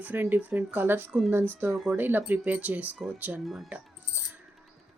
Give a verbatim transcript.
Different different colours కుందన్స్తో కూడా ఇలా prepare చేసుకోవచ్చు అనమాట.